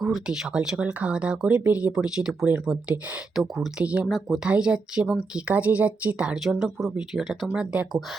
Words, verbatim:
ঘুরতে। সকাল সকাল খাওয়া দাওয়া করে বেরিয়ে পড়েছি দুপুরের মধ্যে। তো ঘুরতে গিয়ে আমরা কোথায় যাচ্ছি এবং কী কাজে যাচ্ছি তার জন্য পুরো ভিডিওটা তোমরা দেখো।